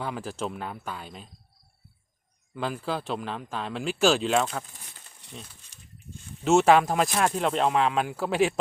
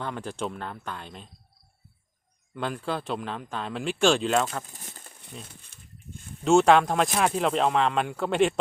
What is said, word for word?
ว่ามันจะจมน้ำตายไหมมันก็จมน้ำตายมันไม่เกิดอยู่แล้วครับนี่ดูตามธรรมชาติที่เราไปเอามามันก็ไม่ได้